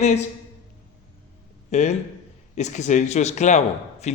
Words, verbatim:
es? Él es que se hizo esclavo.